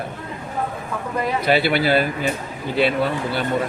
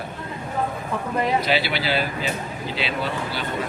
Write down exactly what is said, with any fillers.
Saya cuma nyediain uang dengan murah.